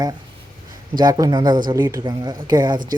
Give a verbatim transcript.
Jacqueline வந்து அதை சொல்லிகிட்டு இருக்காங்க. ஓகே, அது